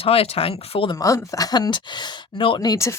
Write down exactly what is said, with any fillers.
tyre tank for the month and not need to